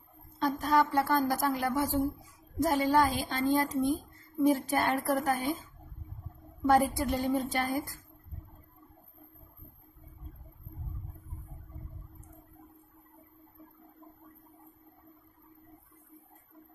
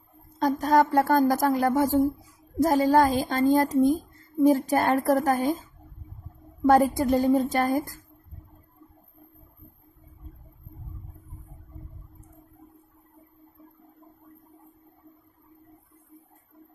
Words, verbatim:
आता हा आपला कांदा चांगला भाजून झालेला आहे आणि यात मी मिरच्या ॲड करत आहे. बारीक चिरलेल्या मिरच्या आहेत.